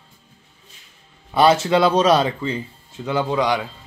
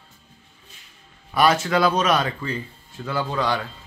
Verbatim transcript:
Ah, c'è da lavorare qui, c'è da lavorare.